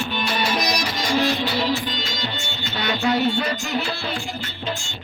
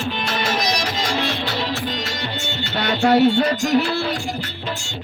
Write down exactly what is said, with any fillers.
বাবাই যদি